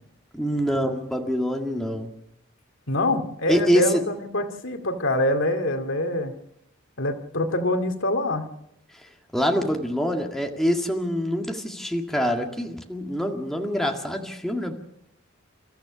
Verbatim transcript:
Não, Babilônia não. Não, E- é- ela Esse, também participa, cara. Ela é, ela é, ela é protagonista lá. lá no Babilônia, é, esse eu nunca assisti, cara. Que, que nome, nome engraçado de filme, né?